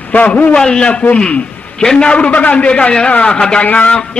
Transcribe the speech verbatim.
Fahuwal lakum. Kenna udah bagan dia kaya kadang